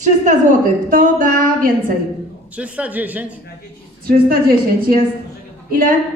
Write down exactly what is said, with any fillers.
trzysta złotych. Kto da więcej? trzysta dziesięć. trzysta dziesięć jest. Ile?